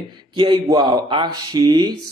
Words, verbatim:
que é igual a x